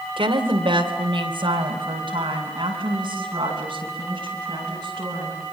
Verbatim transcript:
Kenneth and Beth remained silent for a time after Missus Rogers had finished her tragic story.